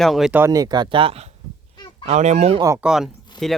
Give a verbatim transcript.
น้องเอ๋ยตอนนี้ก็จะเอาแนวมุ้งออกก่อนที